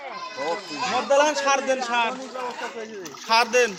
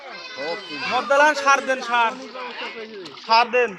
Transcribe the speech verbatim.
মর্দালান সার দেন, সার সার দেন।